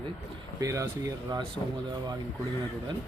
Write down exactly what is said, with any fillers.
பேராசிரியர் ராஜ் சோமதேவாவின் குழுவினருடன்